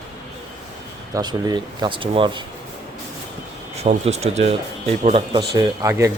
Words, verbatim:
আসলে কাস্টমার সন্তুষ্ট যে এই প্রোডাক্টটা সে আগে